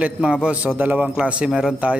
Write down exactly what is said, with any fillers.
Ulit mga boss, so dalawang klase meron tayo.